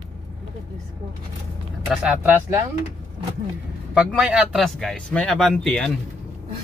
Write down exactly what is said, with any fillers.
Atras-atras lang. Pag may atras guys, may abante yan.